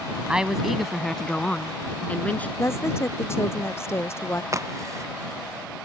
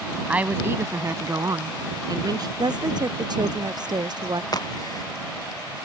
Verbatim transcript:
I was eager for her to go on, and when Leslie took the children upstairs to watch